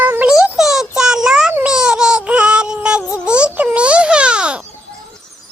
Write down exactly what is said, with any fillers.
उमड़ी से चलो मेरे घर नजदीक में है।